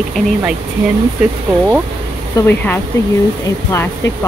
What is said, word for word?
any like tins to school, so we have to use a plastic